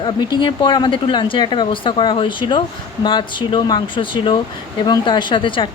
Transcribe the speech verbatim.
মিটিংয়ের পর আমাদের একটু লাঞ্চের একটা ব্যবস্থা করা হয়েছিল, ভাত ছিল, মাংস ছিল এবং তার সাথে চারটে